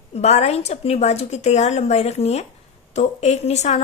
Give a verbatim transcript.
बारह इंच अपनी बाजू की तैयार लंबाई रखनी है। तो एक निशाना